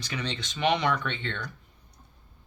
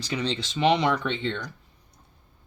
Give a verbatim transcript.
just going to make a small mark right here.